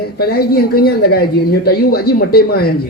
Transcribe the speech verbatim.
Pada haji yang kenyang tak haji, nyu tayu haji mate ma haji.